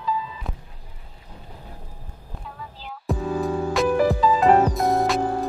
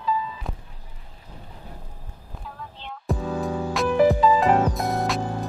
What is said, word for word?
I love you.